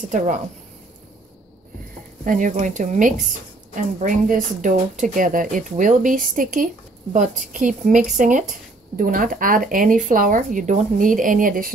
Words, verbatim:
it around. And you're going to mix and bring this dough together. It will be sticky, but keep mixing it. Do not add any flour. You don't need any additional